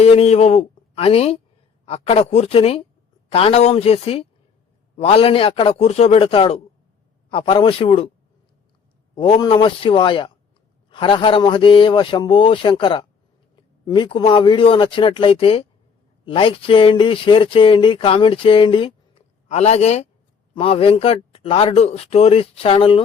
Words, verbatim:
చేయనివ్వవు అని అక్కడ కూర్చుని తాండవం చేసి వాళ్ళని అక్కడ కూర్చోబెడతాడు ఆ పరమశివుడు. ఓం నమ శివాయ, హరహర మహదేవ, శంభో శంకర. మీకు మా వీడియో నచ్చినట్లయితే లైక్ చేయండి, షేర్ చేయండి, కామెంట్ చేయండి. అలాగే మా వెంకట్ లార్డ్ స్టోరీస్ ఛానల్ను